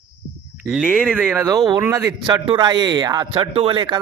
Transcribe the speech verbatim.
లేనిదేనదో ఉన్నది చట్టురాయే, ఆ చట్టు వలె కథ